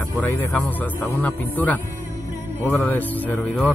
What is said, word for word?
Por ahí dejamos hasta una pintura, obra de su servidor.